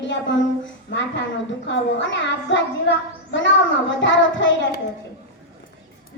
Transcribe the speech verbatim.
માથાનો દુખાવો અને આપઘાત જેવા બનાવોમાં વધારો થઈ રહ્યો છે।